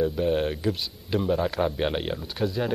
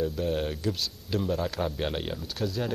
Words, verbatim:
በግብጽ ድንበር አቅራቢያ ላይ ያሉት ከዚያ